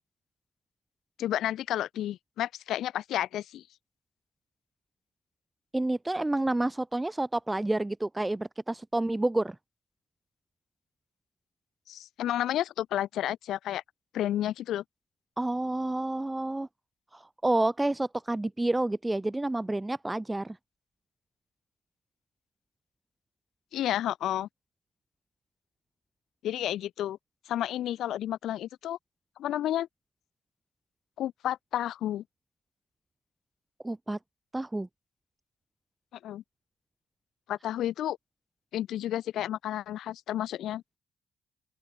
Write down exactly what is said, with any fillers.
Coba nanti kalau di Maps kayaknya pasti ada sih. Ini tuh emang nama sotonya soto pelajar gitu, kayak ibarat kita soto mie Bogor. Emang namanya soto pelajar aja, kayak brandnya gitu loh. Oh, oh kayak soto Kadipiro gitu ya. Jadi nama brandnya pelajar. Iya, heeh. Jadi kayak gitu. Sama ini kalau di Magelang itu tuh apa namanya? Kupat tahu. Kupat tahu. Mm-mm. Kupat tahu itu itu juga sih kayak makanan khas termasuknya.